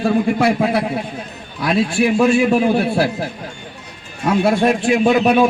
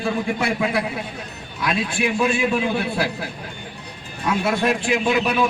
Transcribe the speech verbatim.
तर मग ते पायपा टाकतात आणि चेंबर जे बनवतात साहेब आमदार साहेब चेंबर बनवतात